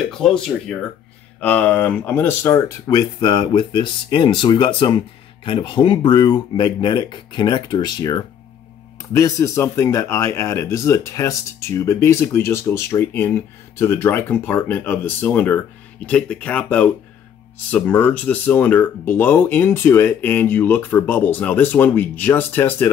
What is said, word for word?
Get closer here. Um, I'm going to start with uh, with this in. So we've got some kind of homebrew magnetic connectors here. This is something that I added. This is a test tube. It basically just goes straight in to the dry compartment of the cylinder. You take the cap out, submerge the cylinder, blow into it, and you look for bubbles. Now this one we just tested